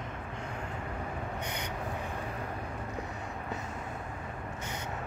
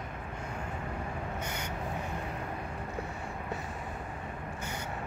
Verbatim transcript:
(no speech)